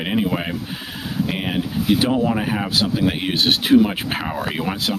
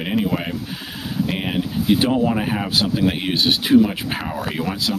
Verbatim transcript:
anyway, and you don't want to have something that uses too much power. You want something